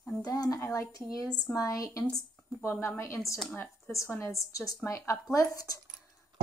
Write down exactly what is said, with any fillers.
And then I like to use my, inst well not my Instant Lift, this one is just my Uplift